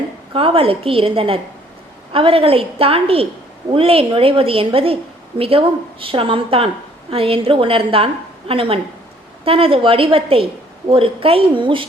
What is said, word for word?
காவலுக்கு இருந்தனர். அவர்களை தாண்டி உள்ளே நுழைவது என்பது மிகவும் சிரமம்தான் என்று உணர்ந்தான் அனுமன். தனது வடிவத்தை ஒரு கை மூஷ்